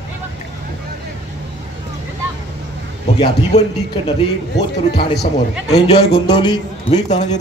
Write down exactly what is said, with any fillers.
बघूया भिवंडी कडनं रेड होतकरू ठाणे समोर एन्जॉय गोंदवली विक